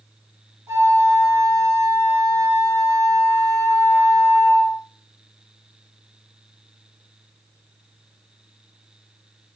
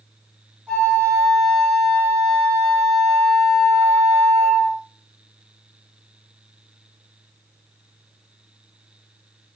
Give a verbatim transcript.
(no speech)